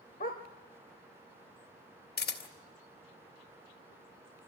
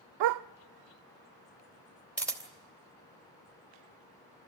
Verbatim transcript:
(no speech)